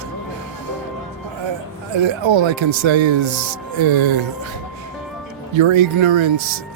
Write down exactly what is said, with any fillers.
Uh, all I can say is uh, your ignorance